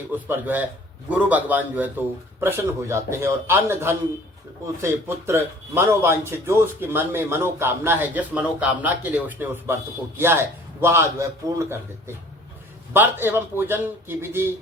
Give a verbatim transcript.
उस पर जो है गुरु भगवान जो है तो प्रसन्न हो जाते हैं और अन्न धन उसे पुत्र मनोवांछित जो उसके मन में मनोकामना है, जिस मनोकामना के लिए उसने उस व्रत को किया है वह जो है पूर्ण कर देते हैं। व्रत एवं पूजन की विधि